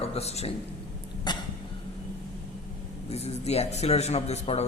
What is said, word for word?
of the string. This is the acceleration of this part of